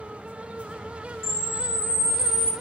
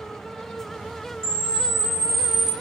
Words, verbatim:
(no speech)